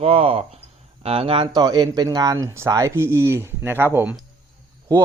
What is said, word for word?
ก็งานต่อเอ็นเป็นงานสาย พี อี นะครับผม